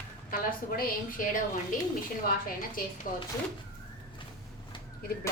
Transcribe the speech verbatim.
Colours కూడా ఏం shade అవ్వండి, మిషన్ వాష్ అయినా చేసుకోవచ్చు. ఇది